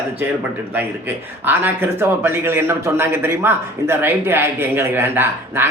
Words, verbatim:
அது செயல்பட்டு தான் இருக்குது. ஆனால் கிறிஸ்தவ பள்ளிகள் என்ன சொன்னாங்க தெரியுமா? இந்த ரைட்டு ஆக்ட் எங்களுக்கு வேண்டாம், நாங்கள்